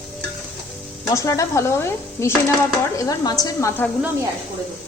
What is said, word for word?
মশলাটা ভালোভাবে মিশিয়ে নেওয়ার পর এবার মাছের মাথাগুলো আমি অ্যাড করে দেবো।